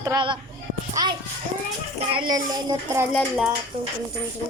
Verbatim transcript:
Trala. Ay, tralala, tralala. Tung tung tung tung.